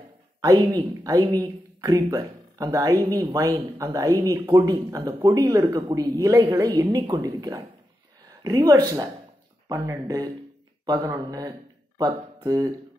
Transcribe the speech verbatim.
IV IV creeper, அந்த IV wine, அந்த IV கொடி, அந்த கொடியில் இருக்கக்கூடிய இலைகளை எண்ணிக்கொண்டிருக்கிறாய். ரிவர்ஸில் பன்னெண்டு, பதினொன்று, பத்து,